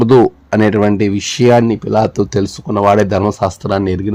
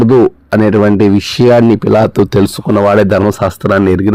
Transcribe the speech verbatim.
అనేటువంటి విషయాన్ని పిలాతు తెలుసుకున్నవాడే ధర్మశాస్త్రాన్ని ఎరిగిన